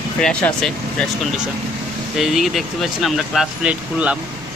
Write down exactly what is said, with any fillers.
Fresh আছে, fresh condition. তো এইদিকে দেখতে পাচ্ছেন আমরা ক্লাচ প্লেট খুললাম,